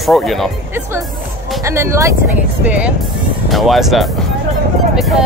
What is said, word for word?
throat, you know. This was an enlightening experience. And why is that? Because